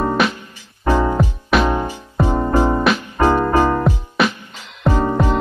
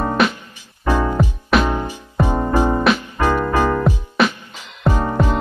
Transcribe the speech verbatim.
(no speech)